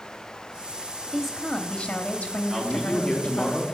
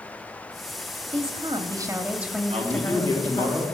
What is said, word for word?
Please come, we shouted, twenty minutes ago.